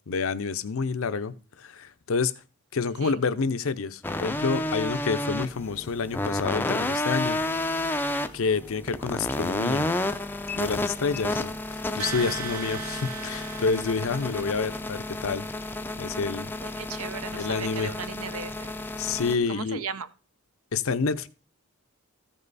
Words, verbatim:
de anime es muy largo. Entonces, que son como Sí. ver miniseries. Por ejemplo, hay uno que fue muy famoso el año pasado, terminó este año, que tiene que ver con astronomía de las estrellas. Yo estudié astronomía. Entonces yo dije, ah, me lo voy a ver, a ver qué tal es el, Oye, qué chévere, no el sabía que había anime. un anime de ese. ¿Cómo se Sí, llama? está en Netflix.